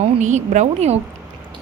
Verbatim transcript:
brownie brownie O